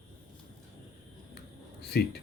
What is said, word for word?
Seat.